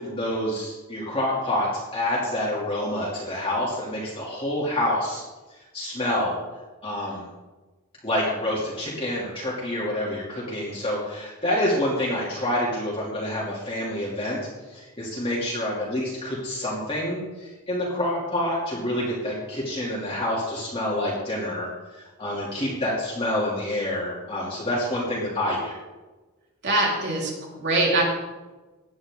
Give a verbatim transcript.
those your crock pots adds that aroma to the house that makes the whole house smell um, like roasted chicken or turkey or whatever you're cooking. So that is one thing I try to do if I'm going to have a family event, is to make sure I've at least cooked something in the crock pot to really get that kitchen and the house to smell like dinner, um, and keep that smell in the air. Um, so that's one thing that I do. That is great. I'm